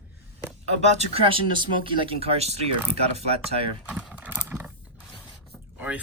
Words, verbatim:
About to crash into Smokey like in Cars three, or if he got a flat tire. Or if